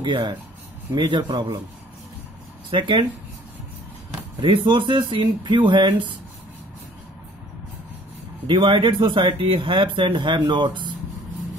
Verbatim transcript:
गया है major problem. Second, resources in few hands, divided society, haves and have nots.